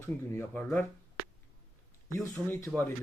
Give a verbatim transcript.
Tüm günü yaparlar. Yıl sonu itibariyle